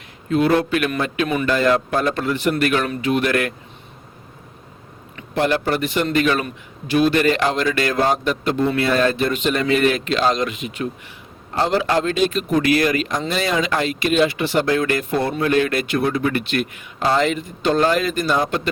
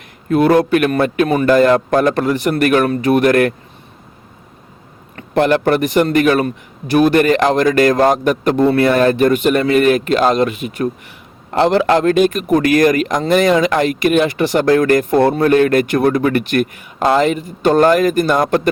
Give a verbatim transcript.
യൂറോപ്പിലും മറ്റുമുണ്ടായ പല പ്രതിസന്ധികളും ജൂതരെ പല പ്രതിസന്ധികളും ജൂതരെ അവരുടെ വാഗ്ദത്ത ഭൂമിയായ ജെറുസലേമിലേക്ക് ആകർഷിച്ചു. അവർ അവിടേക്ക് കുടിയേറി. അങ്ങനെയാണ് ഐക്യരാഷ്ട്രസഭയുടെ ഫോർമുലയുടെ ചുവടുപിടിച്ച് ആയിരത്തി തൊള്ളായിരത്തി നാൽപ്പത്തി